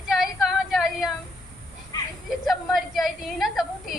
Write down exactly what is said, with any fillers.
जाई कहाँ जाई हम, इसलिए जब मर जाई थी ना तब उठी।